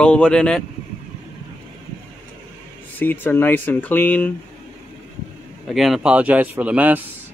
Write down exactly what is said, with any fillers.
wood in it. Seats are nice and clean. Again, apologize for the mess.